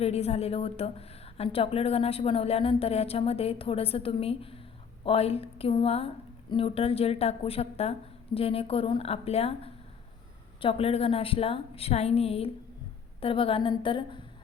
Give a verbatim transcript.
Ready झालेलं होतं। आणि चॉकलेट गनाश बनवल्यानंतर याच्यामध्ये थोडंसं तुम्ही ऑइल किंवा न्यूट्रल जेल टाकू शकता, जेणेकरून आपल्या चॉकलेट गनाशला शाईन येईल। तर बघा, नंतर